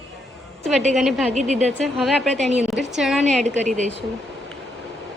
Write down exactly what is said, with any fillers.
તો બટેકાને ભાગી દીધા છે. હવે આપણે તેની અંદર ચણાને એડ કરી દઈશું.